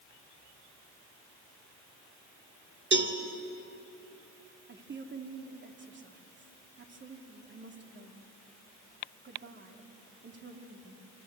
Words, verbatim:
I feel the need of exercise. Absolutely, I must go. Goodbye, until evening.